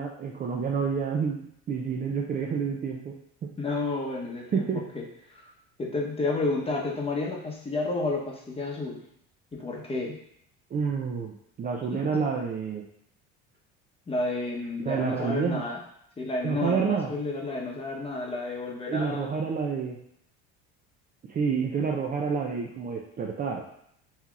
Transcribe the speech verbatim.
en Colombia no habían ni jeans, yo creo, en ese tiempo. No, bueno, en ese tiempo que, que te, te iba a preguntar, ¿te tomarías la pastilla roja o la pastilla azul? ¿Y por qué? Mm, la azul era la de... La de, la La de de la no saber comida. nada. Sí, la de ¿De no no, saber la nada? azul era la de no saber nada, la de volver Y la roja a... era la de... Sí, entonces la roja era la de como despertar.